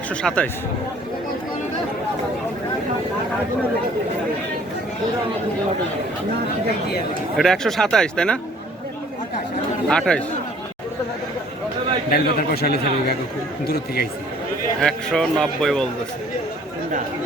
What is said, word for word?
একশো সাতাইশ এটা একশো সাতাইশ তাই না? আঠাইশ একশো নব্বই বলতেছে।